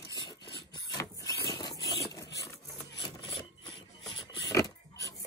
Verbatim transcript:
(no speech)